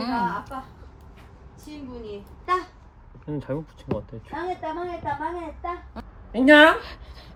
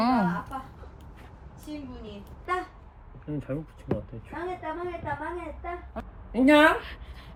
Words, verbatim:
야, 아빠 지인분이 따. 그냥 잘못 붙인 것 같아. 망했다 망했다 망했다. 안녕.